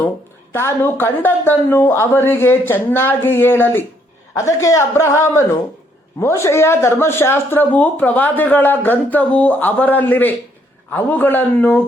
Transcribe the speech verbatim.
ತಾನು ಕಂಡದ್ದನ್ನು ಅವರಿಗೆ ಚೆನ್ನಾಗಿ ಹೇಳಲಿ. ಅದಕ್ಕೆ ಅಬ್ರಹಾಮನು, ಮೋಶೆಯ ಧರ್ಮಶಾಸ್ತ್ರವೂ ಪ್ರವಾದಿಗಳ ಗ್ರಂಥವೂ ಅವರಲ್ಲಿವೆ, ಅವುಗಳನ್ನು